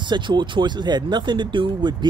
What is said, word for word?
Sexual choices had nothing to do with being